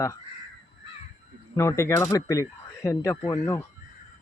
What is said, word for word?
നോട്ടിക്കയുടെ ഫ്ലിപ്പിൽ എൻ്റെ പൊന്നോ